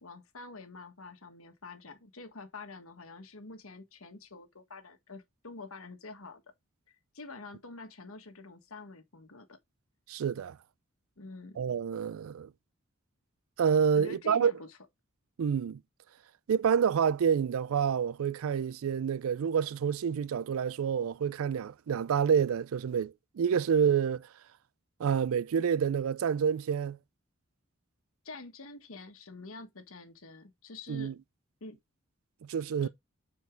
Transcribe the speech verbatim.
往三维漫画上面发展，这块发展的好像是目前全球都发展，呃，中国发展是最好的，基本上动漫全都是这种三维风格的。是的，嗯，呃呃，我觉得这一一般点不错。嗯，一般的话，电影的话，我会看一些那个，如果是从兴趣角度来说，我会看两两大类的，就是美，一个是呃美剧类的那个战争片。战争片什么样子的战争？这是，嗯，嗯，就是